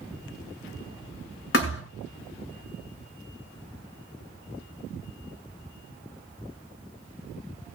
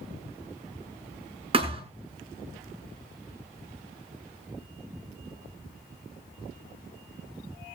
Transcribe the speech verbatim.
(no speech)